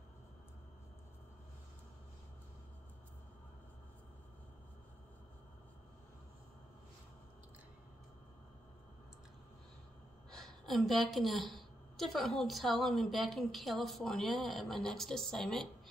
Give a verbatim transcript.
I'm back in a different hotel. I'm back in California at my next assignment.